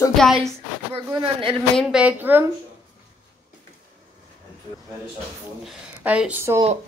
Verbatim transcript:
So guys, we're going on to the main bedroom. Right, so